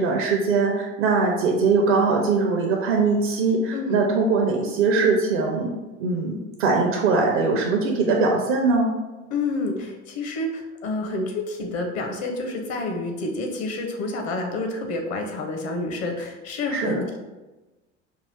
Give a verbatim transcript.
段时间，那姐姐又刚好进入了一个叛逆期，那通过哪些事情，嗯，反映出来的，有什么具体的表现呢？嗯，其实，呃，很具体的表现就是在于姐姐其实从小到大都是特别乖巧的小女生，是很是。